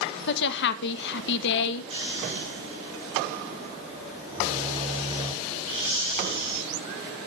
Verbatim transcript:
Such a happy, happy day.